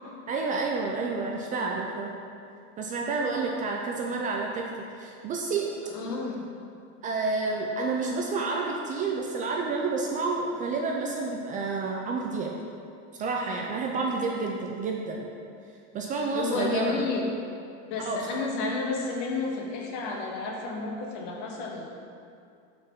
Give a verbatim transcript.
ايوه ايوه ايوه، عرفتها عرفتها. فسمعتها بقول لك على كذا مره على تيك توك. بصي، اه. آم، انا مش بسمع عربي كتير، بس العربي اللي انا بسمعه غالبا مثلا بيبقى عمرو دياب. بصراحه يعني انا بحب عمرو دياب جدا جدا، بسمعه من وانا هو صغيره. جميل، بس اه انا بصراحه. زعلانه بس منه في الاخر على عارفه الموقف اللي حصل